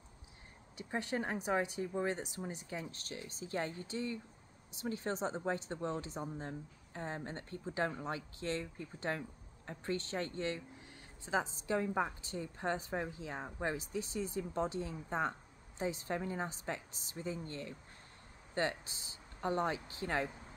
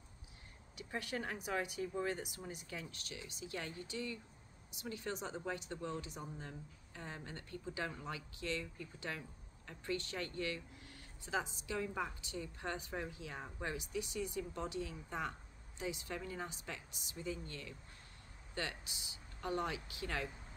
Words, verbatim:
Depression, anxiety, worry that someone is against you. So yeah, you do, somebody feels like the weight of the world is on them, um, and that people don't like you, people don't appreciate you. So that's going back to Perthrow here, whereas this is embodying that, those feminine aspects within you that are like, you know,